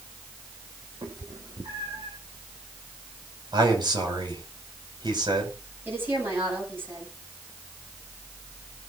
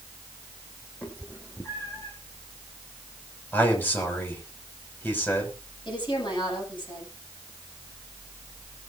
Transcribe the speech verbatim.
I am sorry, he said. It is here, my Otto, he said.